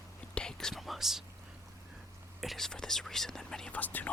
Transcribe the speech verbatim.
it takes from us. It is for this reason that many of us do not